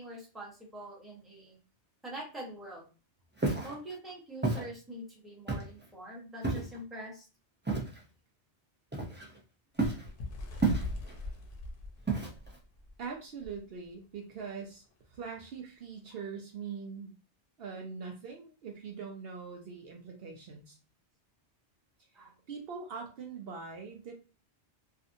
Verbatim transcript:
responsible in a connected world. Don't you think users need to be more informed, not just impressed? Absolutely, because flashy features mean uh, nothing if you don't know the implications. People often buy the